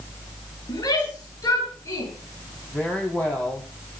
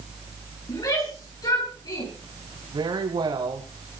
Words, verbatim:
Mister Ink. Very well.